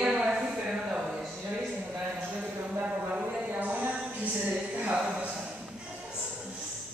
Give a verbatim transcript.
Para decir, pero no te oyes. Señores, encontraremos. Yo te preguntar por la Gloria, tía buena, y se dedica a cosas.